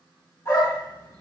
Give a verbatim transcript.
(no speech)